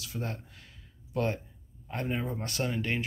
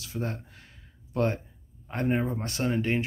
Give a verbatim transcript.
for that. But I've never put my son in danger.